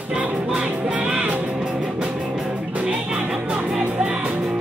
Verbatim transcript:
Set like that.